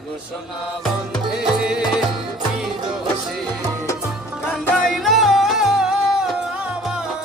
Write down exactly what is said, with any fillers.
ঘোষণা বন্ধে